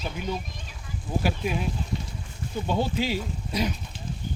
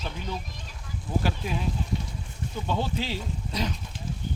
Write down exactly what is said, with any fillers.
सभी लोग वो करते हैं। तो बहुत ही